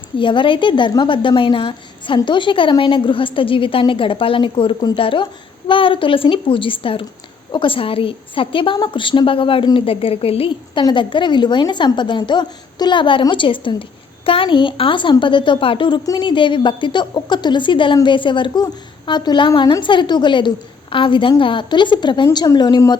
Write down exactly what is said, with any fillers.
ఎవరైతే ధర్మబద్ధమైన సంతోషకరమైన గృహస్థ జీవితాన్ని గడపాలని కోరుకుంటారో వారు తులసిని పూజిస్తారు. ఒకసారి సత్యభామ కృష్ణ భగవానుని దగ్గరకు వెళ్ళి తన దగ్గర విలువైన సంపదనతో తులాభారము చేస్తుంది. కానీ ఆ సంపదతో పాటు రుక్మిణీదేవి భక్తితో ఒక్క తులసి దళం వేసే వరకు ఆ తులామానం సరితూగలేదు. ఆ విధంగా తులసి ప్రపంచంలోని మొత్తం